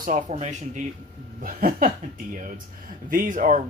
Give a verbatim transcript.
saw formation di diodes. These are